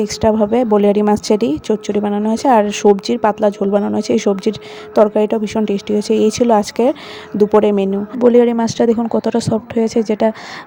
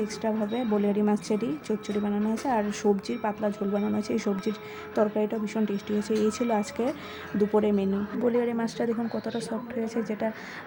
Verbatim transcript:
এক্সট্রাভাবে বলিয়ারি মাছেরই চচ্চড়ি বানানো হয়েছে আর সবজির পাতলা ঝোল বানানো হয়েছে। এই সবজির তরকারিটাও ভীষণ টেস্টি হয়েছে। এই ছিল আজকের দুপুরে মেনু। বলিয়ারি মাছটা দেখুন কতটা সফট হয়েছে, যেটা